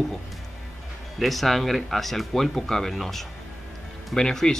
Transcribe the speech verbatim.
de sangre hacia el cuerpo cavernoso. Beneficio: